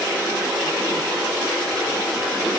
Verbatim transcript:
(no speech)